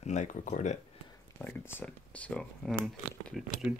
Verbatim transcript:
and like record it like this. So um